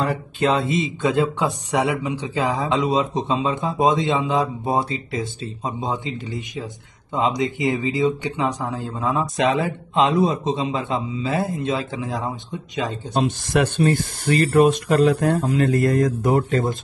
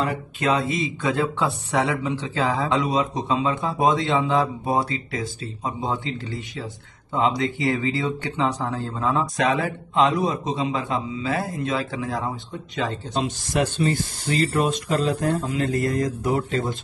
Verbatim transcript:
क्या ही गजब का सैलेड बन करके आया है आलू और कुकम्बर का, बहुत ही जानदार, बहुत ही टेस्टी और बहुत ही डिलीशियस। तो आप देखिए वीडियो कितना आसान है ये बनाना। सैलेड आलू और कुकम्बर का मैं एंजॉय करने जा रहा हूँ इसको चाय के। हम सेसमी सीड रोस्ट कर लेते हैं। हमने लिया ये दो टेबल